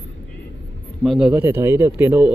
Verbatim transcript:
Mọi người có thể thấy được tiến độ